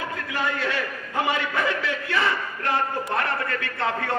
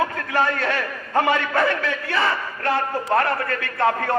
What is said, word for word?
दिलाई है। हमारी बहन बेटियां रात को बारह बजे भी काफी